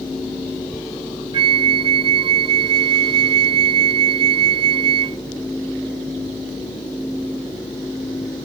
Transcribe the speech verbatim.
(no speech)